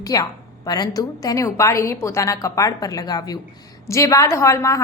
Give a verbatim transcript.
ક્યાં, પરંતુ તેને ઉપાડીને પોતાના કપાળ પર લગાવ્યું, જે બાદ હોલમાં